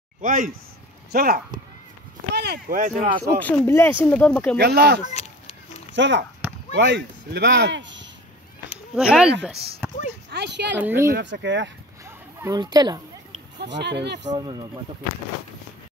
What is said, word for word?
كويس بسرعة. ولد كويس يا عصام. اقسم بالله سن ضربك يا مهندس. يلا بسرعة. كويس اللي بعد. روح البس. عاش يلا. خلي نفسك يا يحيى. قلت لها. خش على نفسك.